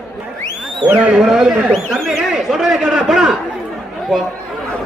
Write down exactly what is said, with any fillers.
ஒரு ஆள் ஒரு ஆள் மட்டும் தம்பி சொல்றதே கேட்றா போடா